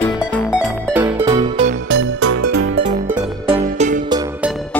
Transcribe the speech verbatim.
(no speech)